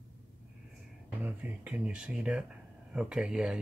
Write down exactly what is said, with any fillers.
I don't know if you can you see that? Okay, yeah.